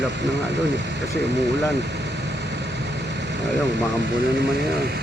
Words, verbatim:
Lap na nga doon eh, kasi umuulan. Ayun, umaambo na naman yan.